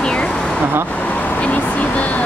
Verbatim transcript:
here. Uh-huh. And you see the